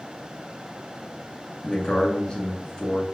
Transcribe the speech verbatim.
in the gardens and forth.